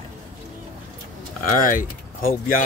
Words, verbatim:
All right. Hope y'all.